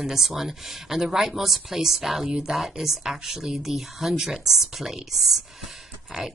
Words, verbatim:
in this one. And the rightmost place value, that is actually the hundredths place. All right,